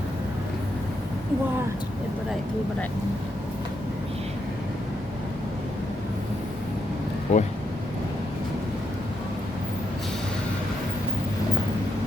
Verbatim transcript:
ว้าเป็นบ่ได้พูดบ่ได้โอ้ย